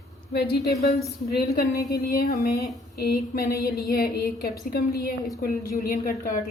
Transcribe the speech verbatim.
vegetables grill करने के लिए हमें एक मैंने ये ली है, एक कैप्सिकम ली है, इसको जूलियन कट काट